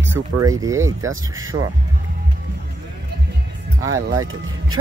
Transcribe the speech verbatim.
Super eighty-eight, that's for sure. I like it.